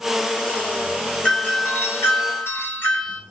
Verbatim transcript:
(no speech)